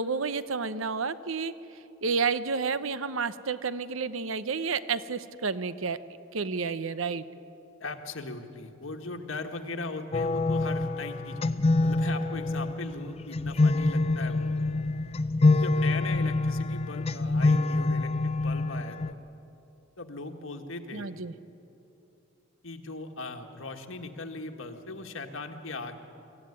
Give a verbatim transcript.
लोगों को ये समझना होगा कि एआई जो है वो यहाँ मास्टर करने के लिए नहीं आई है, ये असिस्ट करने के के लिए आई है, राइट? एब्सोल्युटली। वो जो डर वगैरह होते हैं वो तो हर टाइम की जो मतलब मैं आपको एग्जांपल दूँ कि इतना फनी लगता है वो। जब नया-नया इलेक्ट्रिसिटी बल्ब आई थी और इलेक्ट्रिक बल्ब आया था, तब लोग बोलते थे हाँ जी। कि जो अ, रोशनी निकल रही है बल्ब से वो शैतान की आग है।